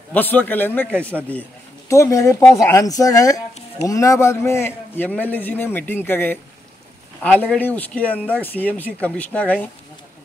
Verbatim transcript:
बसवा कल्याण में कैसा दिए। तो मेरे पास आंसर है। हुमनाबाद में एमएलए जी ने मीटिंग करे, ऑलरेडी उसके अंदर सीएमसी कमिश्नर हैं,